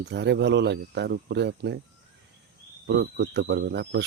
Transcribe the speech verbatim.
ধারে ভালো লাগে তার উপরে আপনি প্রয়োগ করতে পারবেন আপনার